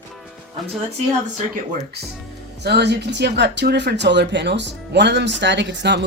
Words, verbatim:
Um, so let's see how the circuit works. So as you can see, I've got two different solar panels. One of them's static, it's not moving.